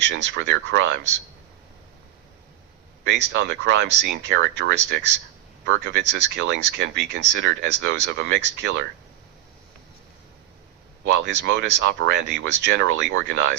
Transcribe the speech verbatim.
for their crimes. Based on the crime scene characteristics, Berkowitz's killings can be considered as those of a mixed killer. While his modus operandi was generally organized,